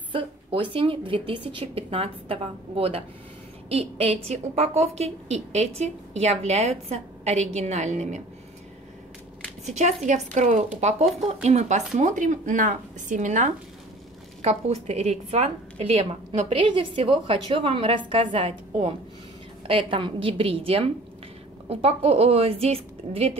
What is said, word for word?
с осени две тысячи пятнадцатого года. И эти упаковки, и эти являются оригинальными. Сейчас я вскрою упаковку, и мы посмотрим на семена капусты Риксван Лема. Но прежде всего хочу вам рассказать о этом гибриде. Упаков... Здесь две